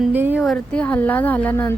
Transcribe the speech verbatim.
नंदिनीवरती हल्ला झाल्यानंतर